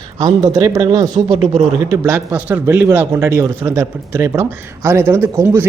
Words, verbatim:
அந்த திரைப்படங்கள்லாம் super duper ஒரு hit. Black pastor வெள்ளி விழா கொண்டாடிய ஒரு சிறந்த திரைப்படம். அதனைத் தொடர்ந்து கொம்பு